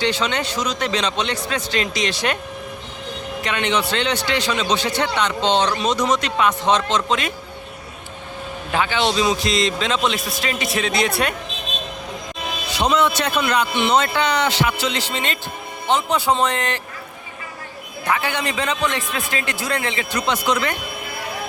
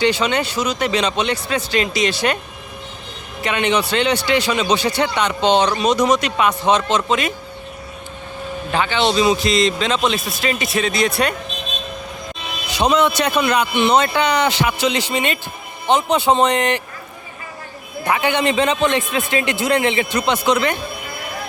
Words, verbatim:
স্টেশনে শুরুতে বেনাপোল এক্সপ্রেস ট্রেনটি এসে কেরানীগঞ্জ রেলওয়ে স্টেশনে বসেছে। তারপর মধুমতি পাস হওয়ার পরপরই ঢাকা অভিমুখী বেনাপোল এক্সপ্রেস ট্রেনটি ছেড়ে দিয়েছে। সময় হচ্ছে এখন রাত নয়টা সাতচল্লিশ মিনিট। অল্প সময়ে ঢাকাগামী বেনাপোল এক্সপ্রেস ট্রেনটি জুরাইন রেলগেট থ্রু পাস করবে।